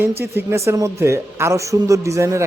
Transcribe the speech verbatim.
ইঞ্চি থিকনেসের মধ্যে আরও সুন্দর ডিজাইনের